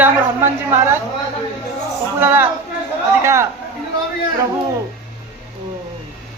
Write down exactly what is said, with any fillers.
हनुमान जी महाराज दादा अधिका प्रभु